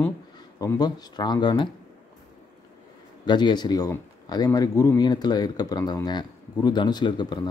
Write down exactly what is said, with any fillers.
ரொம்ப ஸ்ட்ராங்கான கஜகேசரி யோகம். அதே மாதிரி குரு மீனத்தில் இருக்க பிறந்தவங்க, குரு தனுசில் இருக்க பிறந்தவங்க,